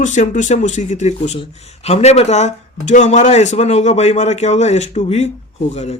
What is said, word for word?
Same to same उसी की तरह क्वेश्चन हमने बताया जो हमारा एस वन होगा भाई हमारा क्या होगा एस टू भी होगा।